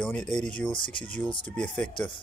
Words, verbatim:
You only need eighty joules, sixty joules to be effective.